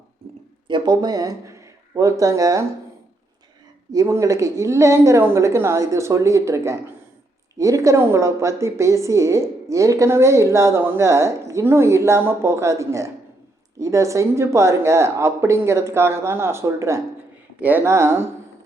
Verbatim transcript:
எப்போவுமே ஒருத்தங்க இவங்களுக்கு இல்லைங்கிறவங்களுக்கு நான் இது சொல்லிகிட்டு இருக்கேன். இருக்கிறவங்கள பற்றி பேசி ஏற்கனவே இல்லாதவங்க இன்னும் இல்லாமல் போகாதீங்க, இதை செஞ்சு பாருங்கள் அப்படிங்கிறதுக்காக தான் நான் சொல்கிறேன். ஏன்னா